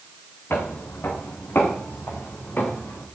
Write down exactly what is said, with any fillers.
(no speech)